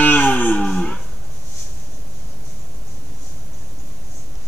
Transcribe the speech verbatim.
(no speech)